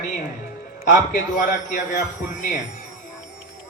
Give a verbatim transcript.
आपके द्वारा किया गया पुण्य